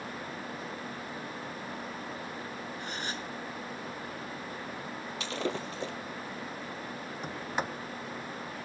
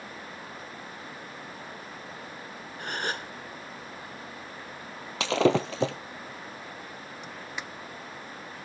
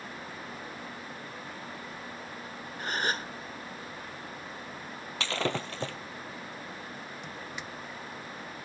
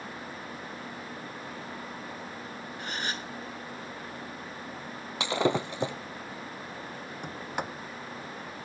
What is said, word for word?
(no speech)